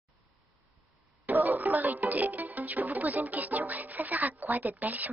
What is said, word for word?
Oh, Marité, je peux vous poser une question? Ça sert à quoi d'être belle si on